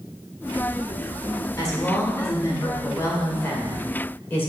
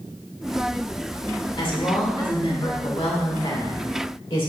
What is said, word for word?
As long as a member of a well-known family is